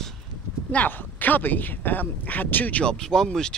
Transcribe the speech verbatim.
Now, Cubby um, had two jobs. One was